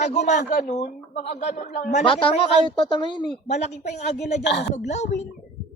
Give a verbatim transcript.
Agila ganun, mga ganun lang. Bata nga kayo tatangayin eh. Malaki pa yung agila dyan, maglawin.